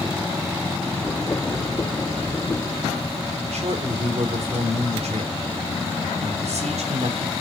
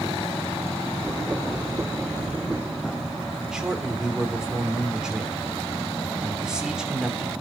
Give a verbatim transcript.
Shortly he would have flown in the chair, and the siege connected.